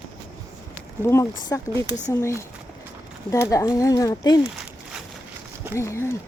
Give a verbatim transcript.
bumagsak dito sa may dadaanan natin. Ayan.